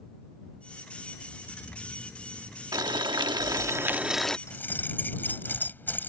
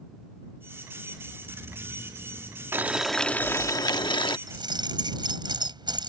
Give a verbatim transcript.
(no speech)